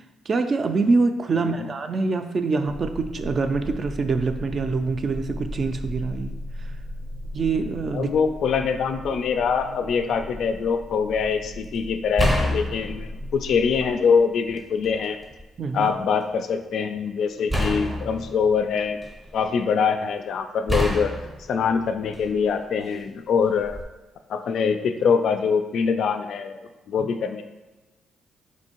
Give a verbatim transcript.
क्या ये अभी भी वो एक खुला मैदान है, या फिर यहाँ पर कुछ गवर्नमेंट की तरफ से डेवलपमेंट या लोगों की वजह से कुछ चेंज वगैरह आई, ये अ, अब वो दिक खुला मैदान तो नहीं रहा, अब ये काफी डेवलप हो गया है एक सिटी की तरह, लेकिन कुछ एरिया हैं जो अभी भी खुले हैं। हम्म। आप बात कर सकते हैं जैसे कि ब्रह्म सरोवर है, काफी बड़ा है, जहाँ पर लोग स्नान करने के लिए आते हैं और अपने पितरों का जो पिंडदान है वो भी करने